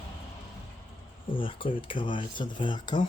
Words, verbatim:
Легко відкривається дверка.